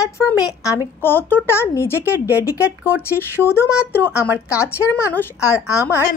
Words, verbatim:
প্ল্যাটফর্মে আমি কতটা নিজেকে ডেডিকেট করছি শুধুমাত্র আমার কাছের মানুষ আর আমার